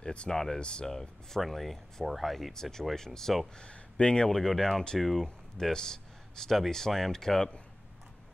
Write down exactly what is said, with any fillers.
it's not as uh, friendly for high heat situations. So being able to go down to this stubby slammed cup